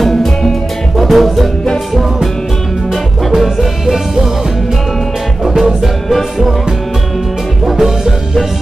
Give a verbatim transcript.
Vamos empezar, vamos empezar, vamos empezar, vamos empezar.